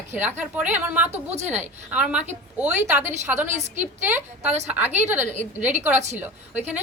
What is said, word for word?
রাখার পরে আমার মা তো বুঝে নাই, আমার মাকে ওই তাদের সাজানো স্ক্রিপ্টে তাদের আগেই রেডি করা ছিল, ওইখানে